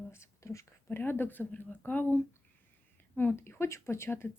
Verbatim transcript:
Трошки в порядок, заварила каву. От, і хочу почати